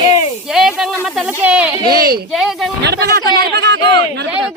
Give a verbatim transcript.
జయ గంగమ్మ తల్లికి జయ గంగమ్మ తల్లికి